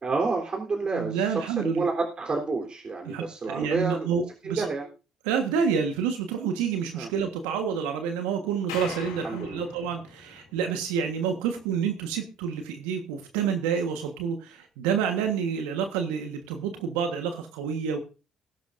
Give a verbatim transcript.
آه الحمد لله، لا الشخص الحمد لله. ولا حتى خربوش يعني، الح بس يعني العربية ما في هو ستين بُص داهية. آه في داهية، الفلوس بتروح وتيجي مش آه، مشكلة وبتتعوّض العربية، إنّما هو كونه طالع سليم ده الحمد الحمد لله لله. طبعًا. لأ بس يعني موقفكم إن أنتم سِبتوا اللي في إيديكم وفي تمن دقايق وصلتوا له، ده معناه إن العلاقة اللي اللي بتربطكم ببعض علاقة قوية